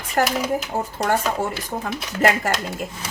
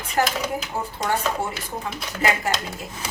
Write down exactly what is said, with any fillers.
Mix कर लेंगे और थोड़ा सा और इसको हम ब्लेंड कर लेंगे।